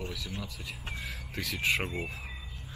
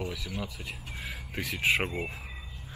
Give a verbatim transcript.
восемнадцать тысяч шагов.